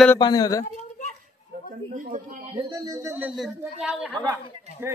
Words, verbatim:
पाणी होतं.